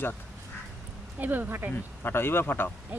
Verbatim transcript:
যাক এইভাবে ফাটাই ফাটাও এইভাবে ফাটাও